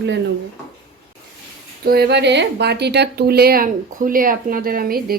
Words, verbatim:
তুলে নেব। তো এবারে বাটিটা তুলে খুলে আপনাদের আমি